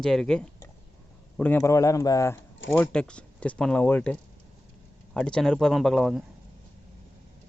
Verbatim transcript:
இருக்குது. விடுங்க பரவாயில்ல, நம்ம வோல்ட் டெக்ஸ் டெஸ்ட் பண்ணலாம். வோல்ட்டு அடித்தா நெருப்பாக தான் பார்க்கலாம் வாங்க.